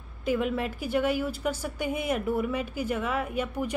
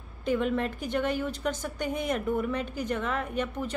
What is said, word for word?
table mat की जगह use कर सकते हैं या डोर मैट की जगह, या पूजा